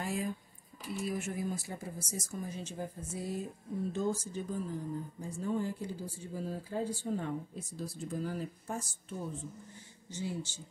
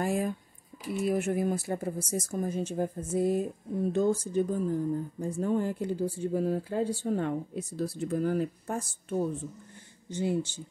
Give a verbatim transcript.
E hoje eu vim mostrar pra vocês como a gente vai fazer um doce de banana. Mas não é aquele doce de banana tradicional. Esse doce de banana é pastoso. Gente,